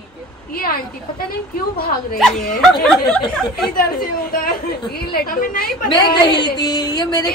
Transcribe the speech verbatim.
ये आंटी पता नहीं क्यों भाग रही है इधर से उधर। ये लड़का मैं नहीं पता मैं गई थी ये मेरे